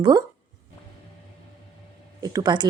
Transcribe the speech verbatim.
একটু পাতলা